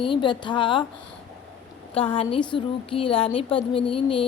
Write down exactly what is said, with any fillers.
व्यथा कहानी शुरू की। रानी पद्मिनी ने